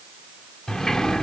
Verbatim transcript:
(no speech)